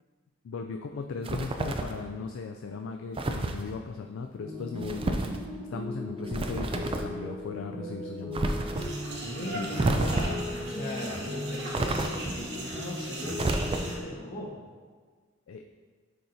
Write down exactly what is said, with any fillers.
Volvió como tres veces como para, no sé, hacer amague de que no iba a pasar nada, pero después no volvió. Estamos en un recinto donde salió afuera a recibir su llamado.